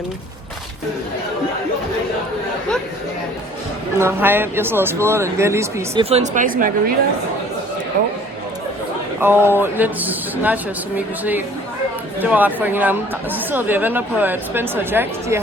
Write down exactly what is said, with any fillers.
Nå, hej, jeg sidder og skrider den. Vi har lige spist. Vi har fået en spicy margarita. Oh. Og lidt nachos, som I kunne se. Det var ret fucking nemme. Og så sidder vi og venter på, at Spencer og Jack, de er